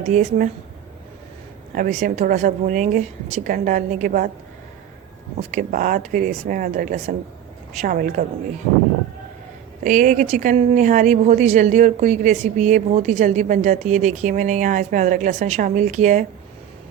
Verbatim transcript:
दिए इसमें। अब इसे हम थोड़ा सा भूनेंगे चिकन डालने के बाद। उसके बाद फिर इसमें अदरक लहसुन शामिल करूँगी। तो ये है कि चिकन निहारी बहुत ही जल्दी और क्विक रेसिपी है, बहुत ही जल्दी बन जाती है। देखिए मैंने यहाँ इसमें अदरक लहसुन शामिल किया है